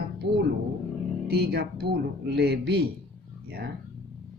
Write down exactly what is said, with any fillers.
tiga puluh lebih, ya.